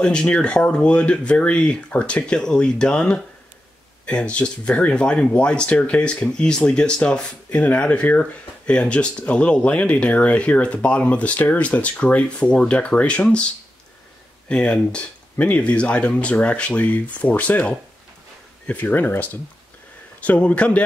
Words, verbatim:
engineered hardwood, very articulately done, and it's just very inviting. Wide staircase, can easily get stuff in and out of here, and just a little landing area here at the bottom of the stairs that's great for decorations. And many of these items are actually for sale if you're interested. So when we come down